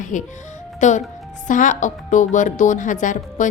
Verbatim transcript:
आहे. तर सहा ऑक्टोबर दोन हजार पंचवीस